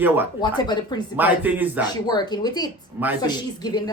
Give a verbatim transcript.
Hear what? Whatever the principal. My thing is that. She's working with it. My so thing, she's giving them